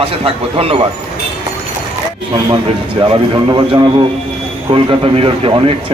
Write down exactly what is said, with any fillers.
পাশে থাকবো। ধন্যবাদ। সম্মান রেখেছে আর আমি ধন্যবাদ জানাবো কলকাতা মিররকে। অনেক